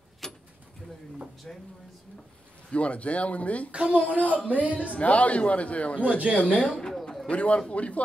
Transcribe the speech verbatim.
Can I jam with you? You want to jam with me? Come on up, man. Let's now go. You want to jam with you me? You want to jam now? What do you want? What do you play?